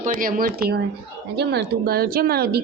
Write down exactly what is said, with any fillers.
પડે મોરથી હોય જે મારો તું બાળો છે મારો